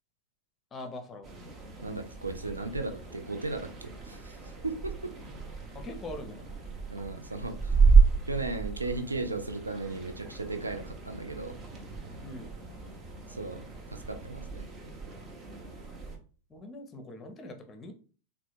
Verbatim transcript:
ああ、バッファロー。なんだっけ、こいつ、なんてだっけ、ごてだっけ。あ、結構あるね。うん、その、去年、定期計上するためにめちゃくちゃでかいのだったんだけど、うん、そう、助かってます。俺のやつもこれ何テラやったからに